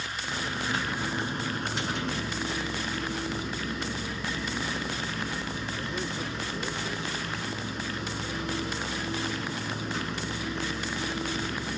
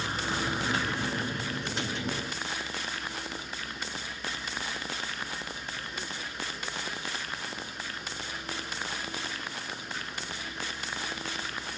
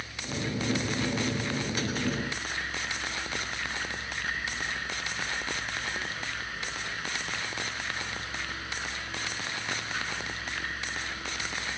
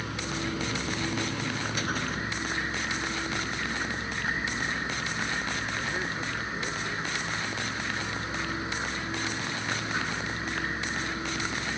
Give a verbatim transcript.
(no speech)